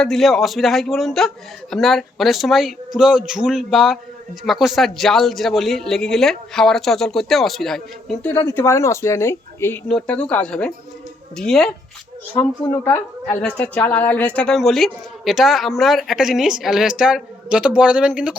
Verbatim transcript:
দিলে অসুবিধা হয় কি বলুন তো, আপনার অনেক সময় পুরো ঝুল বা মাকড়সার জাল যেটা বলি লেগে গেলে হাওয়াটা চলাচল করতে অসুবিধা হয়, কিন্তু এটা দিতে পারেন, অসুবিধা নেই। এই নোটটাতেও কাজ হবে। দিয়ে সম্পূর্ণটা অ্যালভেস্টার চাল। আর অ্যালভেস্টারটা আমি বলি, এটা আপনার একটা জিনিস, অ্যালভেস্টার যত বড় দেবেন কিন্তু